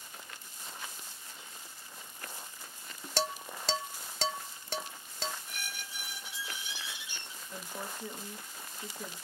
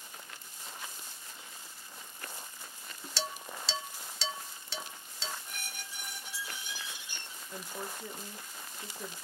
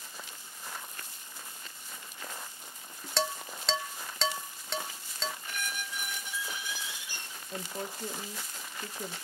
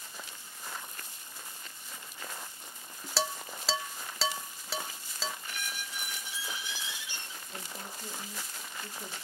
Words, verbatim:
Unfortunately, he could